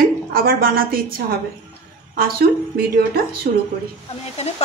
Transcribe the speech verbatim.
আবার বানাতে ইচ্ছা হবে। আসুন ভিডিওটা শুরু করি। আমি এখানে